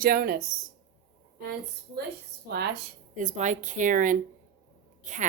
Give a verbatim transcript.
Jonas. And Splish Splash is by Karen Cat.